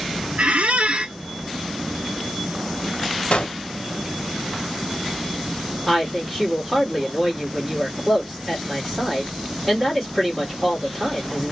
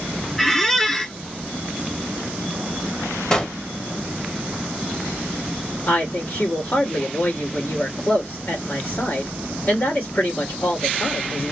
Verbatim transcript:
I think she will hardly annoy you when you are close at my side, and that is pretty much all the time, isn't it?